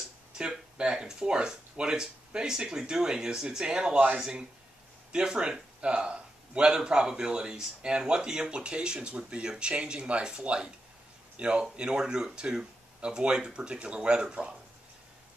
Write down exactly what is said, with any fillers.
tip back and forth, what it's basically doing is it's analyzing different uh, weather probabilities and what the implications would be of changing my flight, you know, in order to, to avoid the particular weather problem.